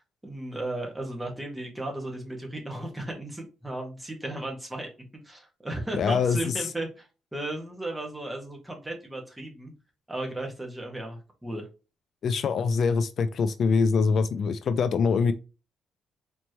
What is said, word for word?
Und, äh, also nachdem die gerade so diesen Meteoriten aufgehalten haben, zieht der aber einen zweiten Ja, aus es dem ist, Himmel. Das ist einfach so, also so komplett übertrieben, aber gleichzeitig irgendwie auch cool. ist schon auch sehr respektlos gewesen. Also was, ich glaube, der hat auch noch irgendwie